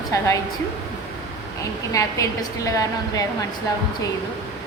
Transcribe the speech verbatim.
സഹായിച്ചു. എനിക്ക് നേരത്തെ ഇൻട്രസ്റ്റ് ഉള്ള കാരണം ഒന്നും വേറെ മനസ്സിലാവുകയും ചെയ്തു.